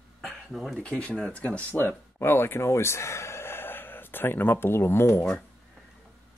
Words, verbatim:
no indication that it's going to slip. Well, I can always tighten them up a little more